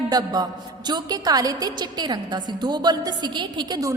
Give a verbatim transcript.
ਡੱਬਾ ਜੋ ਕਿ ਕਾਲੇ ਤੇ ਚਿੱਟੇ ਰੰਗ ਦਾ ਸੀ। ਦੋ ਬਲਦ ਸੀਗੇ, ਠੀਕ ਹੈ, ਦੋਨਾਂ